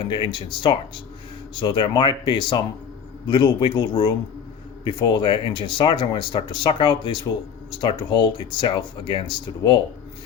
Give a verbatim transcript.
when the engine starts. So there might be some little wiggle room before the engine starts, and when it starts to suck out, this will start to hold itself against the wall.